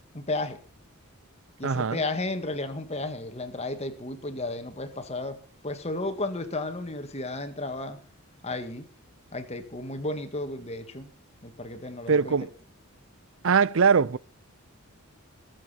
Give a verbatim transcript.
un peaje. Y ese Ajá. peaje en realidad no es un peaje, es la entrada de Itaipú y pues ya de ahí no puedes pasar. Pues solo cuando estaba en la universidad entraba ahí, a Itaipú, muy bonito de hecho, el parque Pero tecnológico de como... Itaipú. Ah, claro,